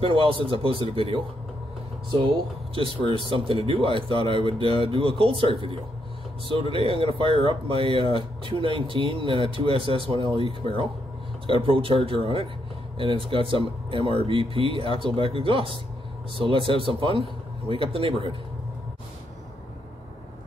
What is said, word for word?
been a while since I posted a video, so just for something to do, I thought I would uh, do a cold start video. So today I'm going to fire up my uh, two nineteen uh, two S S one L E Camaro. It's got a Pro Charger on it, and it's got some M R V P Axleback exhaust. So let's have some fun and wake up the neighborhood.